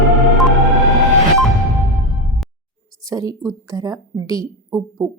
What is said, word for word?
ಸರಿ ಉತ್ತರ ಡಿ ಉಪ್ಪು.